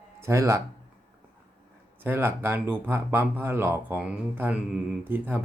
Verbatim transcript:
ใช้หลักใช้หลักการดูพระปั๊มพระหล่อของท่านที่ท่าน